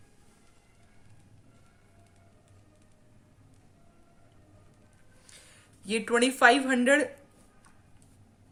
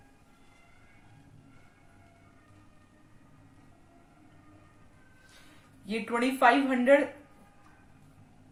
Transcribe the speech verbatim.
ये twenty five hundred